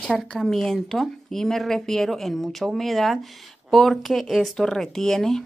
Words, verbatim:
encharcamiento, y me refiero en mucha humedad porque esto retiene